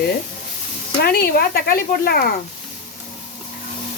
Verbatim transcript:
சிவானி வா தக்காளி போடலாம்.